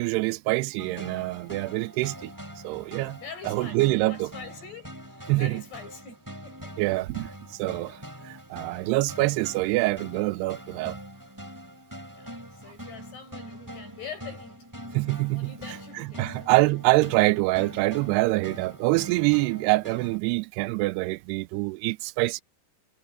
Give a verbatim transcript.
usually spicy and uh, they are very tasty. So yeah, Very I would really spicy. love Not to. spicy. Very spicy. Yeah. So uh, I love spices. So yeah, I would really love to have. Yeah. So if you are someone who can bear the heat, only then you can eat. I'll I'll try to I'll try to bear the heat up. Obviously, we I, I mean we can bear the heat. We do eat spicy.